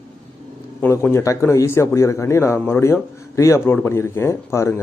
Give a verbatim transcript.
உங்களுக்கு கொஞ்சம் டக்குன்னு ஈஸியாக புரியறதுக்காண்டி நான் மறுபடியும் ரீ அப்லோட் பண்ணியிருக்கேன் பாருங்கள்.